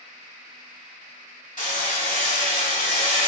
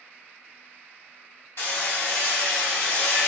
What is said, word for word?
(no speech)